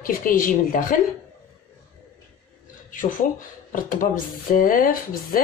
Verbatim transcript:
كيف كيجي من الداخل. شوفوا رطبه بزاف بزاف.